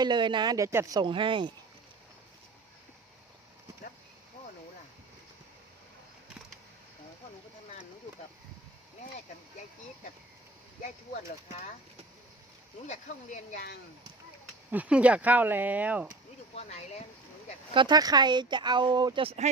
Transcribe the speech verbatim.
เลยนะเดี๋ยวจัดส่งให้แล้วพ่อหนูล่ะพ่อหนูก็ทำงานหนูอยู่กับแม่กับยายจี๊ดกับยายทวดเหรอคะหนูอยากเข้าโรงเรียนยังอยากเข้าแล้วหนูอยู่ป.ไหนแล้วหนูอยากก็ถ้าใครจะเอาจะให้